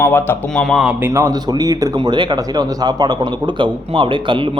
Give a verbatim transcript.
மாவா தப்பு மாமா அப்படின்லாம் வந்து சொல்லிகிட்டு இருக்கும் பொழுதே கடைசியில் வந்து சாப்பாடை கொண்டு வந்து கொடுக்க உப்புமா அப்படியே கல்